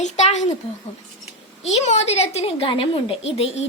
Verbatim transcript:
താഴ്ന്നു പോകും. ഈ മോതിരത്തിന് ഘനമുണ്ട്. ഇത്